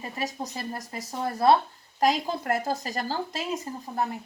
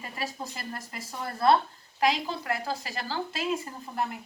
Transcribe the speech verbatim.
trinta e três por cento das pessoas, ó, tá incompleto, ou seja, não tem ensino fundamental.